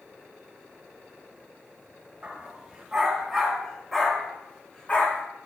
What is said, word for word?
(no speech)